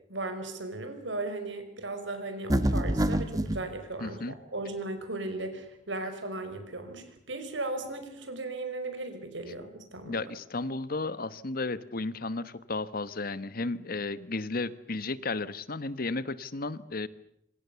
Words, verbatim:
varmış sanırım. Böyle, hani, biraz daha, hani, o tarzda ve çok güzel Hı yapıyorlarmış. hı. Orijinal Koreliler falan yapıyormuş. Bir sürü aslında kültür deneyimlenebilir gibi geliyor Ya, İstanbul'da. İstanbul'da aslında evet, bu imkânlar çok daha fazla yani. Hem, eee, gezilebilecek yerler açısından hem de yemek açısından, eee